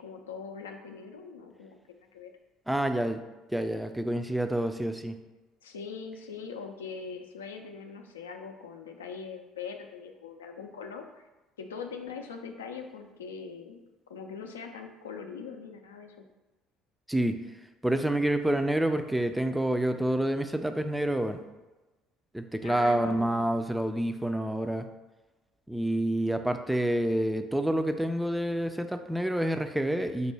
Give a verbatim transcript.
como todo blanco y negro, no, como que nada que ver. Ah, ya, ya, ya, que coincida todo sí o sí. Sí, sí, o que si vaya a tener, no sé, algo con detalles verdes o de algún color, que todo tenga esos detalles porque como que no sea tan colorido ni nada de eso. Sí, por eso me quiero ir por el negro porque tengo yo todo lo de mi setup es negro, bueno, el teclado, el Ah, mouse, el audífono ahora. Y aparte, todo lo que tengo de setup negro es R G B y